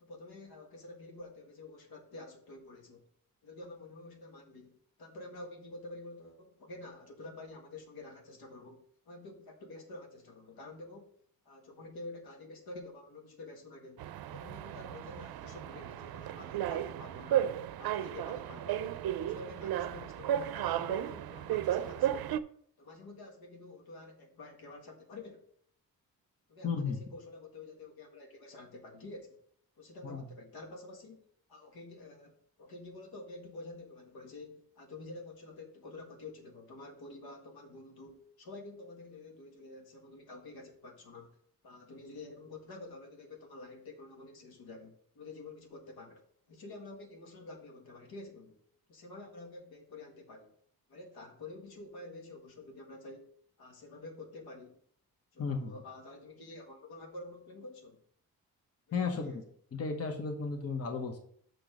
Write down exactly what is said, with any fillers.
প্রথমে ওকে সেটা ফিল করাতে হবে যে ও সেটাতে আসক্ত হয়ে পড়েছে। যদি আমরা মনে হয় সেটা মানবে, তারপরে আমরা ওকে কি করতে পারি বলতো, ওকে না যতটা পারি আমাদের সঙ্গে রাখার চেষ্টা করবো, একটু একটু ব্যস্ত রাখার চেষ্টা করবো। কারণ দেখো যখন কেউ একটা কাজে ব্যস্ত থাকে বা অন্য কিছুতে ব্যস্ত থাকে, Gleis fünf Einfahrt N E nach Cuxhaven über Buxtehude। তো মাঝে মধ্যে আসবে, কিন্তু ও তো আর একবার একেবারে ছাড়তে পারবে না। ওকে আমাদের সেই কৌশলটা করতে হবে যাতে ওকে আমরা একেবারে ছাড়তে পারি, ঠিক আছে? তো সেটা আমরা করতে পারি। তার পাশাপাশি ওকে ওকে কি বলতো, ওকে একটু বোঝাতে প্রমাণ করে যে তুমি যেটা করছো তাতে কতটা ক্ষতি হচ্ছে। দেখো তোমার পরিবার, তোমার বন্ধু সবাই কিন্তু তোমার থেকে ধীরে ধীরে দূরে চলে যাচ্ছে এবং তুমি কাউকেই কাছে পাচ্ছ না। বা তুমি যদি এরকম করতে থাকো তাহলে তো দেখবে তোমার লাইফটাই কোনো না কোনো শেষ হয়ে যাবে, তুমি তো জীবন কিছু করতে পারবে না। অ্যাকচুয়ালি আমরা ওকে ইমোশনাল ব্ল্যাকমেল করতে পারি, ঠিক আছে বন্ধু? তো সেভাবে আমরা ওকে ব্যাক করে আনতে পারি। মানে তারপরেও কিছু উপায় রয়েছে অবশ্য, যদি আমরা চাই সেভাবে করতে পারি। তাহলে তুমি কি অন্য কোনো ভাবে প্ল্যান করছো? হ্যাঁ আসলে এটা এটা আসলে বন্ধু তুমি ভালো বলছো।